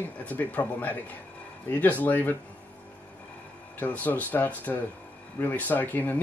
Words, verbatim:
it's a bit problematic. You just leave it till it sort of starts to really soak in, and